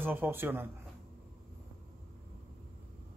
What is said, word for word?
Opcional.